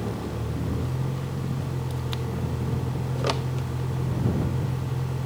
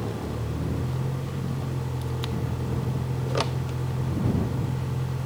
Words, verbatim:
(no speech)